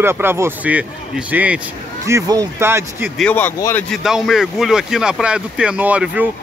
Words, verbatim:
Pra você. E gente, que vontade que deu agora de dar um mergulho aqui na Praia do Tenório, viu?